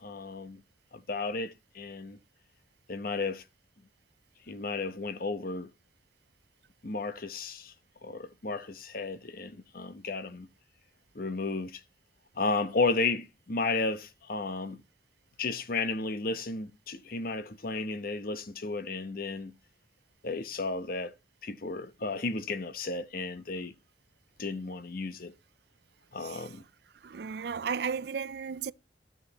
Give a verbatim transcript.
um, about it, and they might have he might have went over Marcus or Marcus' head and um, got him removed, um, or they might have um, just randomly listened to. He might have complained and they listened to it, and then they saw that people were uh, he was getting upset and they didn't want to use it. Um, No, I, I didn't